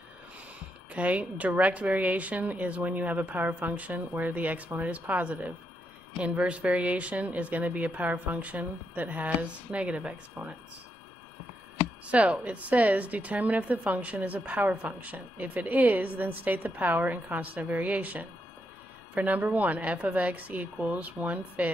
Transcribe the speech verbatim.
Okay, direct variation is when you have a power function where the exponent is positive. Inverse variation is going to be a power function that has negative exponents. So it says determine if the function is a power function. If it is, then state the power in constant variation. For number one, f of x equals one fifth